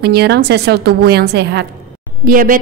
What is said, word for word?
menyerang sel-sel tubuh yang sehat. Diabetes